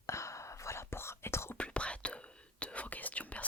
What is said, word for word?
euh, voilà, pour être au plus près de, de vos questions personnelles.